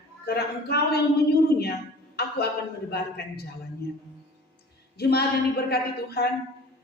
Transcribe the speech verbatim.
Karena Engkau yang menyuruhnya, aku akan menebarkan jalannya. Jemaat yang diberkati Tuhan,